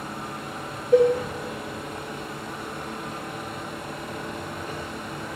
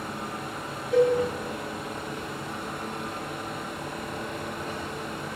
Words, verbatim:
(no speech)